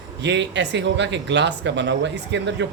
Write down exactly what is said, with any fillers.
ये ऐसे होगा कि ग्लास का बना हुआ है, इसके अंदर जो